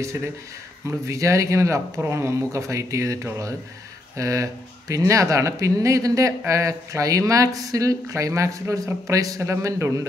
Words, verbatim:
നമ്മൾ വിചാരിക്കുന്നതിലപ്പുറമാണ് മമ്മൂക്ക ഫൈറ്റ് ചെയ്തിട്ടുള്ളത്. പിന്നെ അതാണ് പിന്നെ ഇതിൻ്റെ ക്ലൈമാക്സിൽ ക്ലൈമാക്സിൽ ഒരു സർപ്രൈസ് എലമെൻ്റ് ഉണ്ട്.